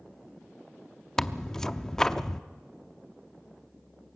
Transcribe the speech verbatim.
(no speech)